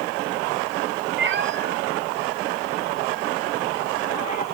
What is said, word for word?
(no speech)